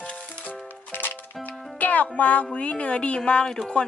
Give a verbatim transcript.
แกะออกมาหุยเนื้อดีมากเลยทุกคน